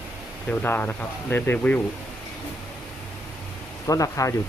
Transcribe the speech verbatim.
เทวดานะครับเรดเดวิลก็ราคาอยู่